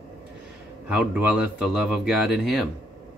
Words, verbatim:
How dwelleth the love of God in him?